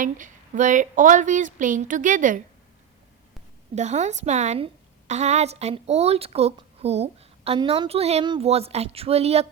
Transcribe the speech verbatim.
and were always playing together. The huntsman had an old cook who, unknown to him, was actually a